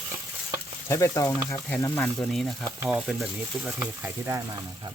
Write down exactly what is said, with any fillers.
ใช้ใบตองนะครับแทนน้ำมันตัวนี้นะครับพอเป็นแบบนี้ปุ๊บเราเทไข่ที่ได้มานะครับ